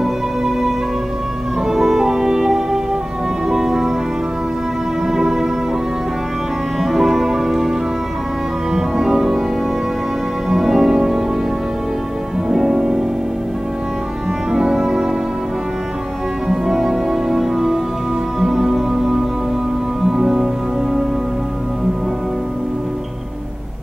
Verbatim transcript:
(no speech)